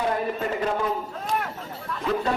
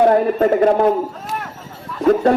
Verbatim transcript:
రాయలపేట గ్రామం